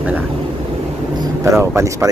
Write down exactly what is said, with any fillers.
Wala. Pero panis pa rin.